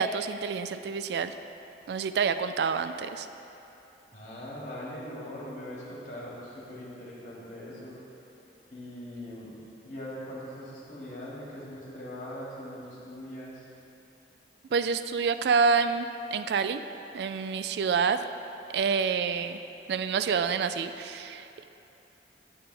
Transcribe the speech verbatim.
datos e inteligencia artificial. No sé si te había contado antes. Ah, vale, no, no me habías contado, súper interesante eso. ¿Y, y hace cuánto estás estudiando? ¿En qué semestre vas? ¿En dónde estudias? Pues yo estudio acá en, en Cali, en mi ciudad, eh, la misma ciudad donde nací.